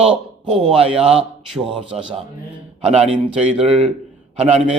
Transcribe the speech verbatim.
보호하여 주옵소서. 하나님, 저희들 하나님의